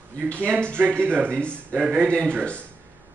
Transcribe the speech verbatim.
You can't drink either of these. They're very dangerous.